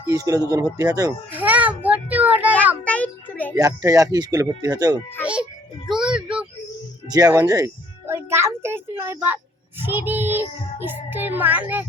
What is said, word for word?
কি স্কুলে দুজন ভর্তি হয়েছো? হ্যাঁ ভর্তি হলাম একটাই স্কুলে। একটাই একই স্কুলে ভর্তি হয়েছো? জিয়াগঞ্জে ওই দাম তেইশ নয় বা সিডি স্কুল মানে